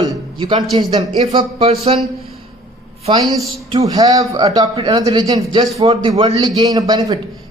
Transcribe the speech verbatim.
You can't change them. If a person finds to have adopted another religion just for the worldly gain of benefit,